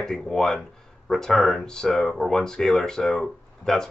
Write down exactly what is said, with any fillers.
one return, so or one scalar, so that's